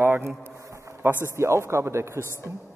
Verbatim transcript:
Fragen, was ist die Aufgabe der Christen?